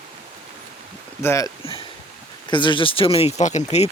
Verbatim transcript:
that, because there's just too many fucking people.